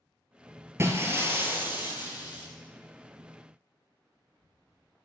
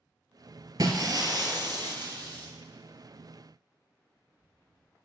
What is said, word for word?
(no speech)